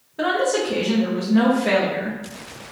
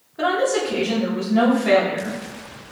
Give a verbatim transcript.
But on this occasion there was no failure.